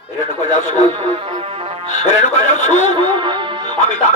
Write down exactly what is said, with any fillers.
এরে ঢুকে যাও সুখ, এরে ঢুকে যাও সুখ। আমি